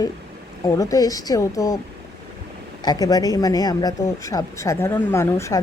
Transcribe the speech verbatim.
ওরও তো এসছে, ও তো একেবারেই মানে আমরা তো সাধারণ মানুষ